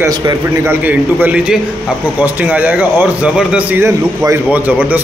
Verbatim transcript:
Square feet निकाल के into कर लीजिए, आपको कॉस्टिंग आ जाएगा। और ज़बरदस्त चीज़ है, लुक वाइज बहुत ज़बरदस्त